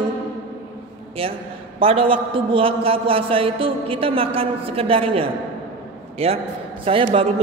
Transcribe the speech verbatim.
ya, pada waktu buka puasa itu kita makan sekedarnya. Ya, saya baru